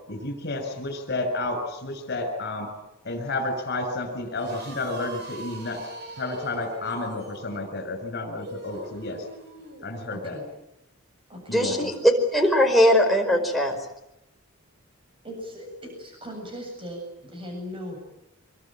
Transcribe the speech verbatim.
if you can't switch that out, switch that, um, and have her try something else. If she's not allergic to any nuts, have her try like almond milk or something like that. Or if you're not allergic to oats, so yes, I just heard okay. that. Okay. Does she? It's in her head or in her chest? It's it's congested, and no.